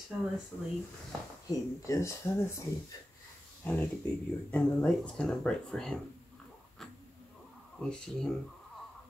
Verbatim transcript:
Fell asleep. He just fell asleep. I know the baby, and the light is kind of bright for him. You see him